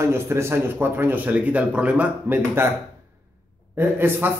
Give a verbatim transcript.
años, tres años, cuatro años se le quita el problema, meditar. Es fácil.